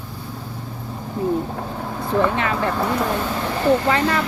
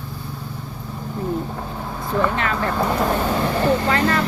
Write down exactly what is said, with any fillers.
นี่สวยงามแบบนี้เลยปลูกไว้หน้า